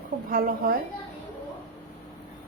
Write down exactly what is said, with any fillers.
খুব ভালো হয়।